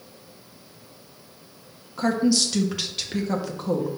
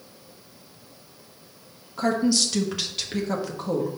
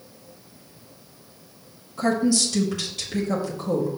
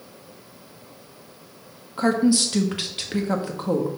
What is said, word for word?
Carton stooped to pick up the coat.